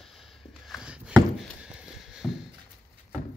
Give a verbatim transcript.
(no speech)